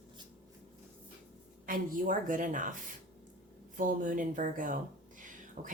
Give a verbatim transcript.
and you are good enough. Full moon in Virgo.